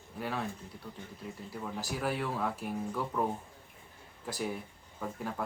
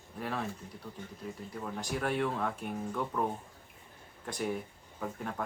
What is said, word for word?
Ilan naman? twenty-two, twenty-three, twenty-four. Nasira yung aking GoPro kasi pag pinapasok